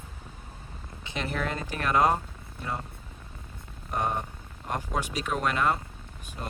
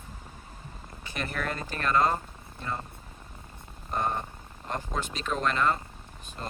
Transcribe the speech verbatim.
Can't hear anything at all, you know. Uh, all four speaker went out, so